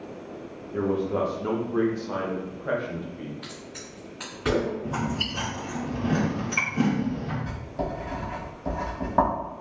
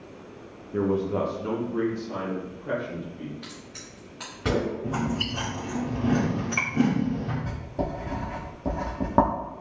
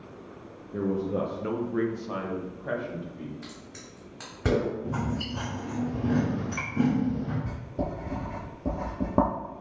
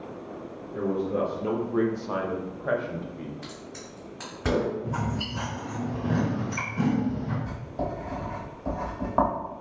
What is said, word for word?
There was thus no great sign of depression to be.